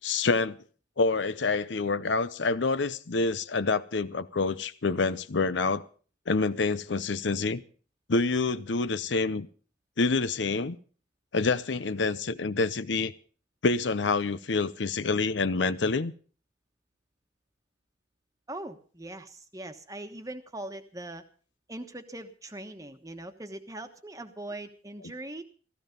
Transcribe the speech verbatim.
strength or H I I T workouts. I've noticed this adaptive approach prevents burnout and maintains consistency. Do you do the same? Do you do the same? Adjusting intensi- intensity based on how you feel physically and mentally? Oh, yes, yes. I even call it the intuitive training, you know, because it helps me avoid injury